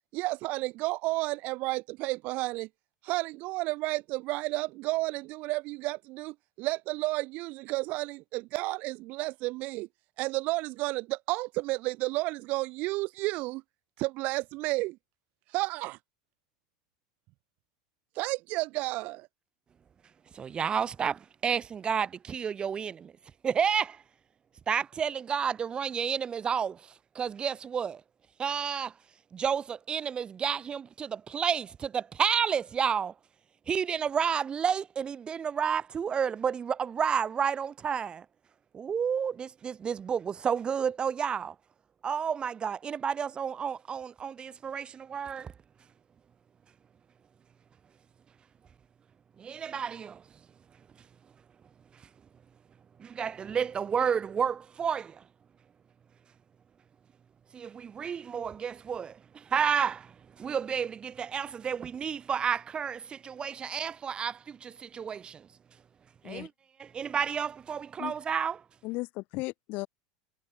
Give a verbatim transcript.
Yes, honey, go on and write the paper, honey. Honey, go on and write the write-up. Go on and do whatever you got to do. Let the Lord use you because, honey, God is blessing me. And the Lord is going to, ultimately, the Lord is going to use you to bless me. Ha! Thank you, God. So y'all stop asking God to kill your enemies. Stop telling God to run your enemies off. Because guess what? Ah, Joseph's enemies got him to the place, to the palace, y'all. He didn't arrive late and he didn't arrive too early, but he arrived right on time. Ooh, this this this book was so good though, y'all. Oh my God. Anybody else on on on, on the inspirational word? Anybody else? You got to let the word work for you. See, if we read more, guess what? Ha! We'll be able to get the answers that we need for our current situation and for our future situations. Amen. Anybody else before we close out? And this the pit the